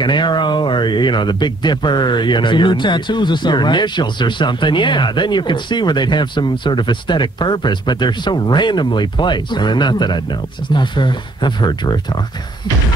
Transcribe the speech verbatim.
an arrow or, you know, the Big Dipper, you know, your, new tattoos or something, your right? initials or something, yeah, yeah, then you could see where they'd have some sort of aesthetic purpose, but they're so randomly placed. I mean, not that I'd know. It's not fair. I've heard Drew talk.